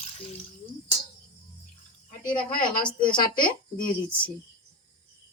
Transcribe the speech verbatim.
ফাটিয়ে রাখা এলাচ চারটে দিয়ে দিচ্ছি।